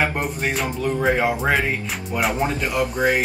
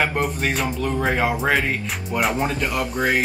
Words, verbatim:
I have both of these on Blu-ray already, but I wanted to upgrade